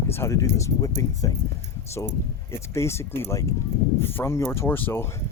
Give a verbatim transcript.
is how to do this whipping thing. So it's basically like from your torso